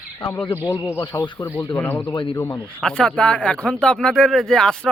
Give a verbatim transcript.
আমরা যে বলবো বা সাহস করে বলতে পারি, আমরা তো ভাই নিরীহ মানুষ। আচ্ছা, তা এখন তো আপনাদের যে আশ্রয়